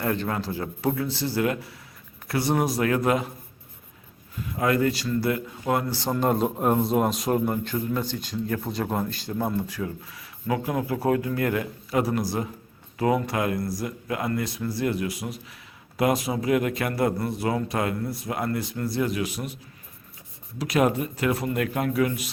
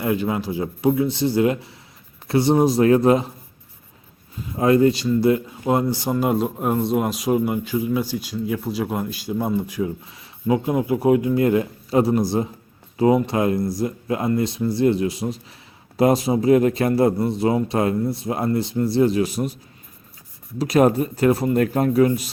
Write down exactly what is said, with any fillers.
Ercüment Hoca. Bugün sizlere kızınızla ya da aile içinde olan insanlarla aranızda olan sorunların çözülmesi için yapılacak olan işlemi anlatıyorum. Nokta nokta koyduğum yere adınızı, doğum tarihinizi ve anne isminizi yazıyorsunuz. Daha sonra buraya da kendi adınız, doğum tarihiniz ve anne isminizi yazıyorsunuz. Bu kağıdı telefonun ekran görüntüsü